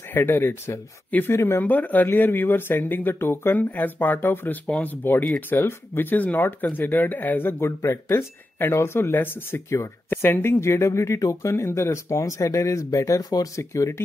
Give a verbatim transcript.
header itself. If you remember earlier, we were sending the token as part of response body itself, which is not considered as a good practice and also less secure. Sending J W T token in the response header is better for security